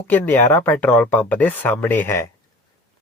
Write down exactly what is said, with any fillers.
ਕਿੰਨਿਆਰਾ petrol pump ਦੇ ਸਾਹਮਣੇ ਹੈ।